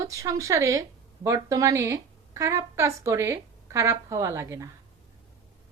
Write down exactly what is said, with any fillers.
সংসারে বর্তমানে খারাপ কাজ করে খারাপ হওয়া লাগে না।